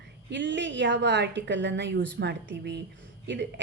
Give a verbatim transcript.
ಇಲ್ಲಿ ಯಾವ ಆರ್ಟಿಕಲನ್ನು ಯೂಸ್ ಮಾಡ್ತೀವಿ, ಇದು